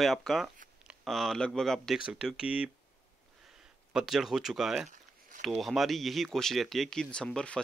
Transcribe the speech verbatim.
आपका लगभग आप देख सकते हो कि पतझड़ हो चुका है। तो हमारी यही कोशिश रहती है कि दिसंबर फर्स्ट